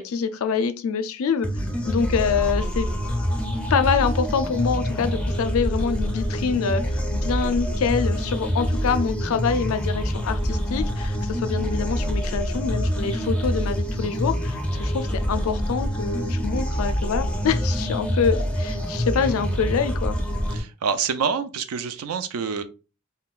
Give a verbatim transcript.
qui j'ai travaillé qui me suivent. Donc heu, c'est pas mal important pour moi en tout cas de conserver vraiment une vitrine, heu, bien nickel sur en tout cas mon travail et ma direction artistique, que ce soit bien évidemment sur mes créations, même sur les photos de ma vie de tous les jours. Parce que je trouve que c'est important que je montre, heu, que voilà, je suis un peu je sais pas, j'ai un peu l'œil quoi. Alors c'est marrant parce que justement ce que